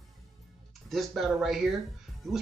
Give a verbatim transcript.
This battle right here, it was